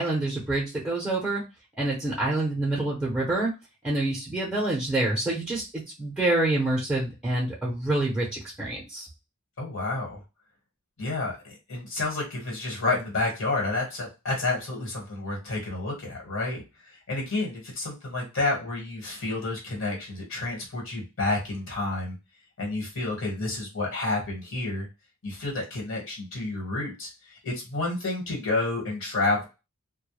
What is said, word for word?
island, there's a bridge that goes over, and it's an island in the middle of the river, and there used to be a village there. So you just it's very immersive and a really rich experience. Oh wow. Yeah, it, it sounds like if it's just right in the backyard, uh, that's a, that's absolutely something worth taking a look at, right? And again, if it's something like that where you feel those connections, it transports you back in time, and you feel, okay, this is what happened here. You feel that connection to your roots. It's one thing to go and travel